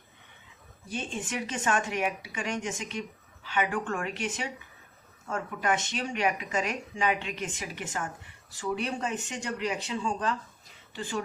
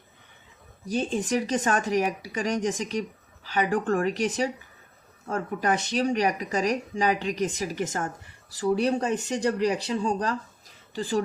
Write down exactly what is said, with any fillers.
ये एसिड के साथ रिएक्ट करें, जैसे कि हाइड्रोक्लोरिक एसिड, और पोटाशियम रिएक्ट करें नाइट्रिक एसिड के साथ। सोडियम का इससे जब रिएक्शन होगा तो